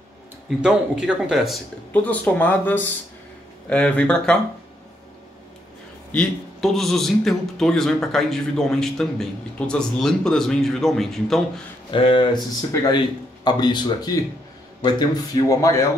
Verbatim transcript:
Então, o que que acontece? Todas as tomadas é, vêm para cá e todos os interruptores vêm para cá individualmente também. E todas as lâmpadas vêm individualmente. Então, é, se você pegar e abrir isso daqui, vai ter um fio amarelo